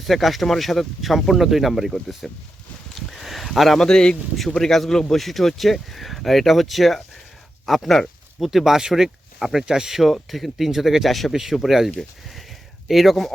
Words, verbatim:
সে কাস্টমারের সাথে সম্পূর্ণ দুই নাম্বারই করতেছে। আর আমাদের এই সুপারি গাছগুলোর বৈশিষ্ট্য হচ্ছে এটা হচ্ছে আপনার প্রতি বাৎসরিক আপনার চারশো থেকে তিনশো থেকে চারশো পিস সুপারি আসবে। এইরকম